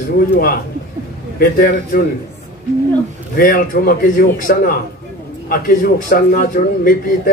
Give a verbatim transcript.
Zuyua, Peter Chun, Vel Chum Akizuk Sana, Akizuk Sana Chun, Mipite.